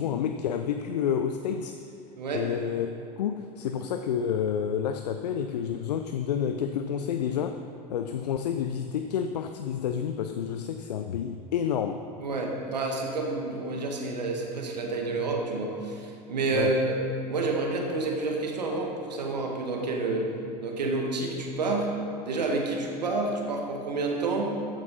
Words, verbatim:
Un mec qui a vécu euh, aux States. Ouais. Euh, du coup, c'est pour ça que euh, là je t'appelle et que j'ai besoin que tu me donnes quelques conseils déjà. Euh, tu me conseilles de visiter quelle partie des États-Unis parce que je sais que c'est un pays énorme. Ouais, bah, c'est comme, on va dire, c'est la- c'est presque la taille de l'Europe, tu vois. Mais Ouais. euh, moi, j'aimerais bien te poser plusieurs questions avant pour savoir un peu dans quelle, dans quelle optique tu pars. Déjà, avec qui tu pars, tu pars pour combien de temps?